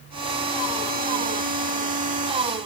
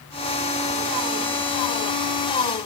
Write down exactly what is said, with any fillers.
(no speech)